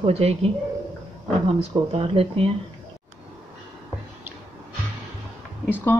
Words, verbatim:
हो जाएगी। अब हम इसको उतार लेते हैं। इसको